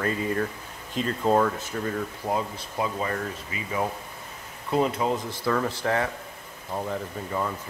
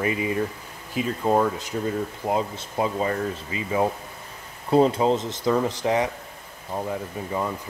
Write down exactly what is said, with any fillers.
radiator, heater core, distributor, plugs, plug wires, V-belt, coolant hoses, thermostat, all that has been gone through.